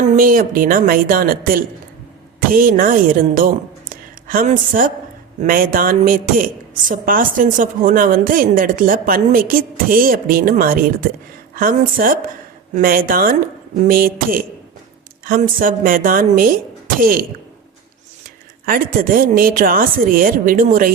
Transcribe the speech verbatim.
மே அப்படின்னா மைதானத்தில், தேனா இருந்தோம். ஹம் சப் मैदान में थे. ஸோ பாஸ்ட் டென்ஸ் ஆஃப் ஹோனா வந்து இந்த இடத்துல பன்மைக்கு தே அப்படின்னு மாறிடுது. ஹம் சப் मैदान में थे. ஹம் சப் मैदान में थे. அடுத்தது நேற்று ஆசிரியர் விடுமுறை